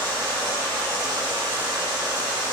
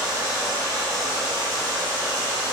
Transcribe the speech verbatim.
(no speech)